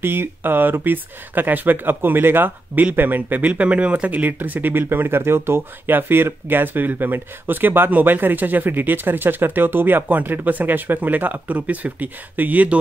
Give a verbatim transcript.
Rupees का cashback आपको मिलेगा बिल पेमेंट पे। बिल पेमेंट में मतलब इलेक्ट्रिसिटी बिल पेमेंट करते हो तो, या फिर गैस पे बिल पेमेंट। उसके बाद मोबाइल का रिचार्ज या फिर डीटीएच का रिचार्ज करते हो तो भी आपको हंड्रेड परसेंट कैशबैक मिलेगा अप टू रुपीज फिफ्टी। तो ये